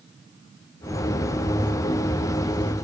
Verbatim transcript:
(no speech)